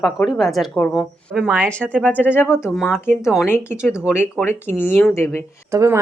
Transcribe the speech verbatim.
পাকড়ি বাজার করব। তবে মায়ের সাথে বাজারে যাব তো মা কিন্তু অনেক কিছু ধরে করে কিনিয়েও দেবে। তবে